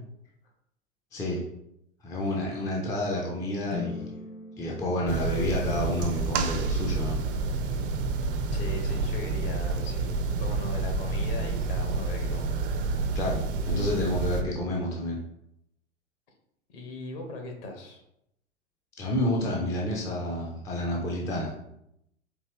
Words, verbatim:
Sí, hagamos una, una entrada a la comida y, y después, bueno, la bebida cada uno que compre lo suyo, ¿no? Sí, sí, yo quería hacer uno de la comida y cada uno ver qué come. Claro, entonces tenemos que ver qué comemos también. ¿Y vos para qué estás? A mí me gustan las milanesas a la napolitana.